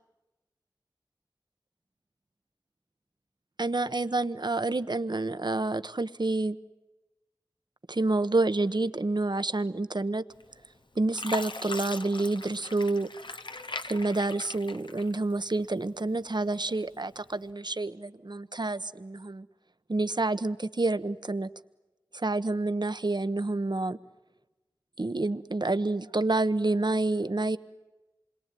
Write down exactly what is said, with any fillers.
أنا أيضًا آآ أريد أن أن آآ أدخل في في موضوع جديد، إنه عشان الإنترنت بالنسبة للطلاب اللي يدرسوا في المدارس وعندهم وسيلة الإنترنت، هذا شيء أعتقد إنه شيء ممتاز، إنهم إنه يساعدهم كثير الإنترنت، يساعدهم من ناحية إنهم ي الطلاب اللي ما ي ما ي.